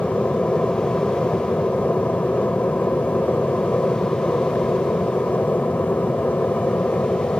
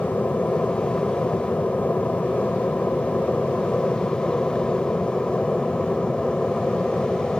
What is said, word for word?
(no speech)